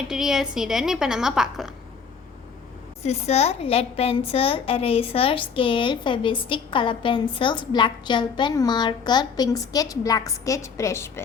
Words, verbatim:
Materials நீடட்னு இப்போ நம்ம பார்க்கலாம். Scissor, let pencil, eraser, scale, Fevistik, colour pencils, black gel pen, marker, pink sketch, black sketch, brush pen.